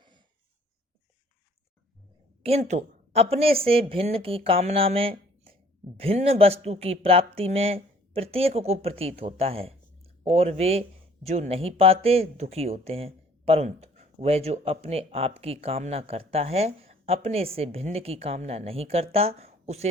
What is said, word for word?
किंतु अपने से भिन्न की कामना में, भिन्न वस्तु की प्राप्ति में प्रत्येक को प्रतीत होता है, और वे जो नहीं पाते दुखी होते हैं। परंतु वह जो अपने आप की कामना करता है, अपने से भिन्न की कामना नहीं करता, उसे